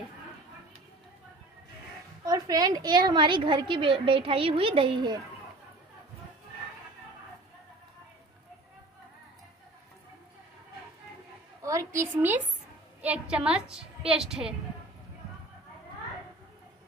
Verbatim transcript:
और फ्रेंड, ये हमारी घर की बैठाई हुई दही है। और किशमिश एक चम्मच पेस्ट है।